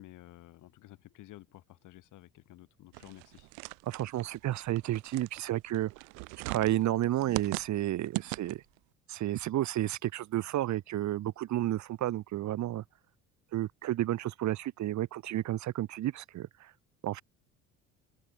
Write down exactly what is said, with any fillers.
Mais heu, en tout cas, ça me fait plaisir de pouvoir partager ça avec quelqu'un d'autre, donc je te remercie. Ah franchement super, ça a été utile et puis c'est vrai que tu travailles énormément et c'est c'est c'est c'est beau, c'est c'est quelque chose de fort et que beaucoup de monde ne font pas donc heu, vraiment, heu, que que des bonnes choses pour la suite et ouais, continuer comme ça comme tu dis parce que, en f